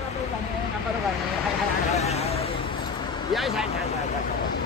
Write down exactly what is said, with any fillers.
Ya, ya, ya, ya, ya.